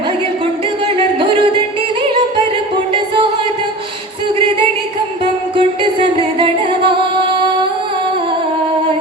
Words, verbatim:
സുഹൃദണി കമ്പം കൊണ്ട് സമൃദണവാ